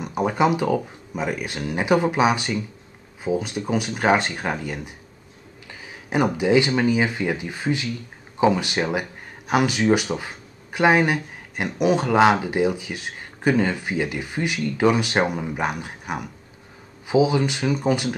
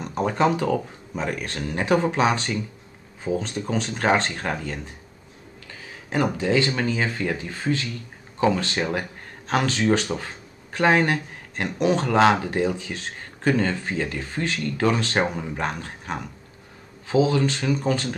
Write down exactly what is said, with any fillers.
alle kanten op, maar er is een netto verplaatsing volgens de concentratiegradient. En op deze manier via diffusie komen cellen aan zuurstof. Kleine en ongeladen deeltjes kunnen via diffusie door een celmembraan gaan, volgens hun concentratie.